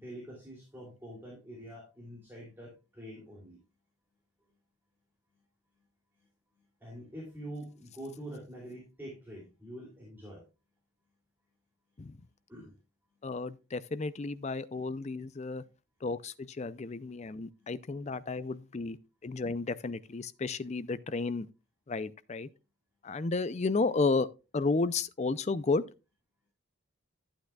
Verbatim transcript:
delicacies from Konkan area inside the train only. And if you go to Ratnagiri, take train, you will enjoy. Uh, definitely by all these uh, talks which you are giving me, I'm, I think that I would be enjoying definitely, especially the train ride, right? And uh, you know, uh, roads also good.